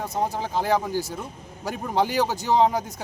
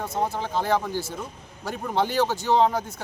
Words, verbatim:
సంవత్సరాల కాలయాపన చేశారు. మరి ఇప్పుడు మళ్ళీ ఒక జీవో అన్న తీసుకు